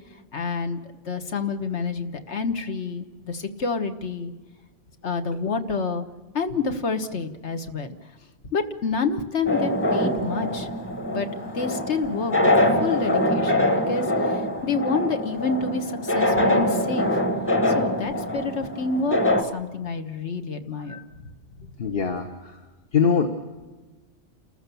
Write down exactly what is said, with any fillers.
and the some will be managing the entry, the security, uh, the water, and the first aid as well. But none of them get paid much, but they still work with full dedication because they want the event to be successful and safe. So that spirit of teamwork is something I really admire. Yeah. You know,